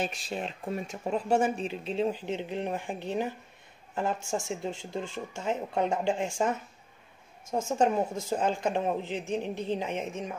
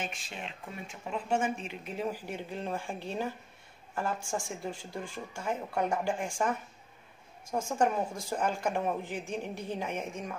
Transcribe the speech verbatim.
لايك شير كومنت قروح بدن dhiirigelin wax dhiirigelin waa xaqiina alaabta saasi dulsho dulsho u tahay oo kala dhacdhacaysa soo sadar muuqdo su'aal ka dhan waa u jeedin indihiina ayaa idin